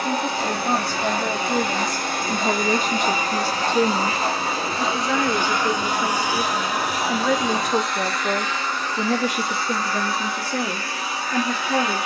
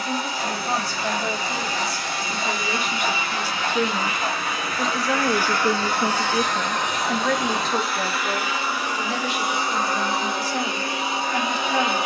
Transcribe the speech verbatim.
This is advanced gender roles in her relationship to Mister Tony, whose desires are being acquainted with him, and readily talk therefore, whenever she could think of anything to say, and his courage